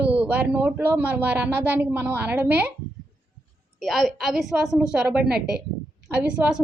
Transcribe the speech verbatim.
వారి నోట్లో మనం వారు అన్నదానికి మనం అనడమే అవిశ్వాసము చొరబడినట్టే. అవిశ్వాసం